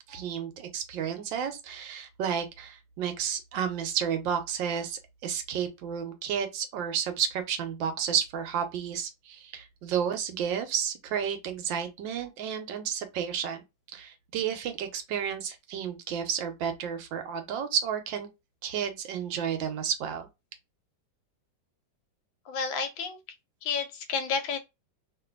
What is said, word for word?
themed experiences like mix um, mystery boxes, escape room kits, or subscription boxes for hobbies. Those gifts create excitement and anticipation. Do you think experience themed gifts are better for adults or can kids enjoy them as well? Well, I think kids can definitely